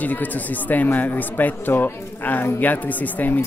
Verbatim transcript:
di questo sistema rispetto agli altri sistemi